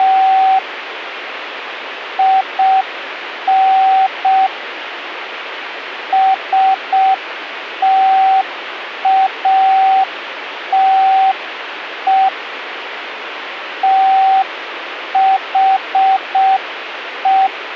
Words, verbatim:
(no speech)